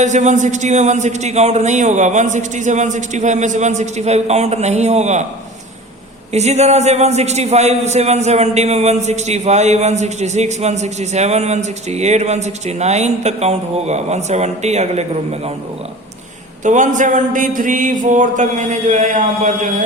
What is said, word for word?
से one sixty में one sixty count नहीं होगा, वन सिक्सटी से वन सिक्सटी फाइव में से वन सिक्सटी फाइव काउंट नहीं होगा। इसी तरह से वन सिक्सटी फाइव से वन सेवेंटी में one sixty five, one sixty six, one sixty seven, one sixty eight, one sixty nine तक काउंट होगा, वन सेवेंटी अगले ग्रुप में काउंट होगा। तो वन सेवेंटी थ्री फोर तक मैंने जो है यहाँ पर जो है